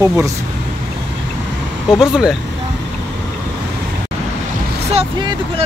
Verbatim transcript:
Obers. Obers le? Só filho do